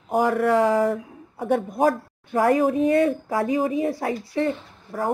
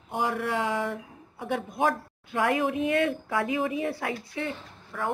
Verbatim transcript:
और अगर बहुत ड्राई हो रही है, काली हो रही है साइड से, ब्राउन